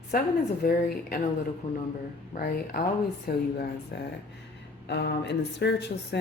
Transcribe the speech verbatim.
Seven is a very analytical number, right? I always tell you guys that. Um, in the spiritual sense,